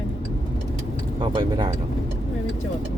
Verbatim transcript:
เข้าไปไม่ได้หรอกไม่ไม่จอด